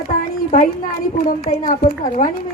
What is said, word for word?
आणि बाईंना आणि पूनमताईंना आपण सर्वांनी